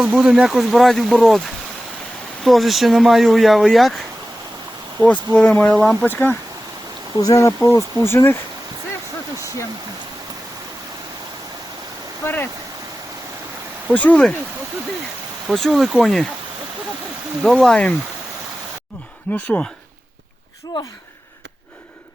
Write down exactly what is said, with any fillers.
Будемо якось брати в брод. Теж ще не маю уяви як. Ось пливе моя лампочка. Уже на полуспущених. Це що-то з чим-то. Вперед. Почули? Отуди. Почули коні? Долаємо. Ну що? Що?